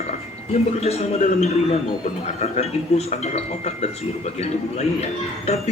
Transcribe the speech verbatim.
yang bekerja sama dalam menerima maupun menghantarkan impuls antara otak dan seluruh bagian tubuh lainnya. Tapi